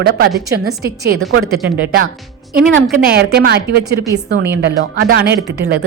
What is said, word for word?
ഇവിടെ പതിച്ചൊന്ന് സ്റ്റിച്ച് ചെയ്ത് കൊടുത്തിട്ടുണ്ട് കേട്ടോ. ഇനി നമുക്ക് നേരത്തെ മാറ്റി വെച്ചൊരു പീസ് തുണി ഉണ്ടല്ലോ, അതാണ് എടുത്തിട്ടുള്ളത്.